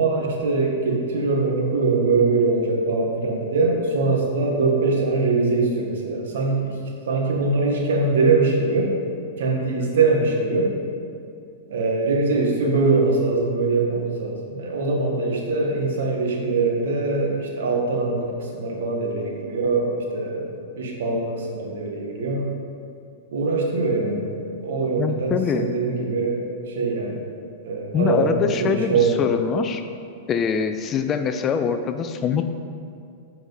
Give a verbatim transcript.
A, işte, getiriyorum örnek koyuyorum, böyle böyle olacak falan filan diye. Sonrasında dört beş tane revize istiyor mesela. Sanki hiç sanki bunları hiç kendi denememiş gibi, kendi istememiş gibi, eee, revize istiyor. Böyle olması lazım, böyle yapmamız lazım. E, o zaman da, işte, insan ilişkilerinde, işte, alttan alma kısımları falan devreye giriyor. İşte, iş bağlama kısımları devreye giriyor. Uğraştırıyor yani. O Yani yönden tabii. sizin dediğin gibi şey yani, eee, Şimdi para arada alma, şöyle bir gelişme olmuyor. sorun var. Ee, sizde mesela ortada somut